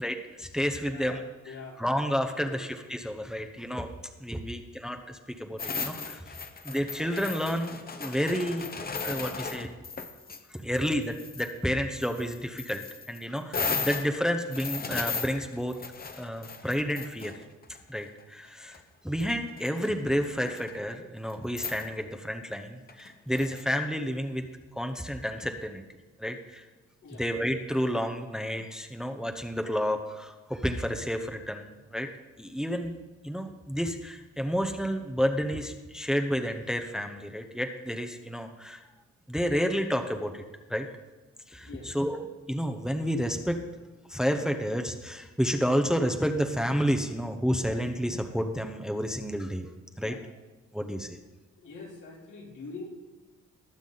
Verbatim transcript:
right? Stays with them long after the shift is over, right? You know, we, we cannot speak about it, you know. Their children learn very, uh, what we say, early that, that parents' job is difficult, and you know, that difference bring, uh, brings both uh, pride and fear, right? Behind every brave firefighter, you know, who is standing at the front line, there is a family living with constant uncertainty, right? They wait through long nights, you know, watching the clock, hoping for a safe return, right? E- even, you know, this emotional burden is shared by the entire family, right? Yet there is, you know, they rarely talk about it, right? So, you know, when we respect firefighters, we should also respect the families, you know, who silently support them every single day, right? What do you say?